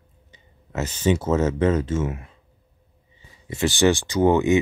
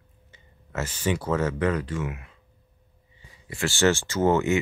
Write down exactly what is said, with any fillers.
I think what I better do, if it says two oh eight